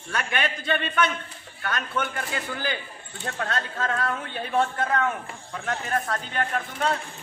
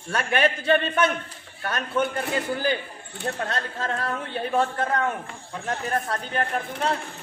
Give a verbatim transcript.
लग गए तुझे भी पंख? कान खोल करके सुन ले, तुझे पढ़ा लिखा रहा हूँ, यही बहुत कर रहा हूँ, वरना तेरा शादी ब्याह कर दूंगा।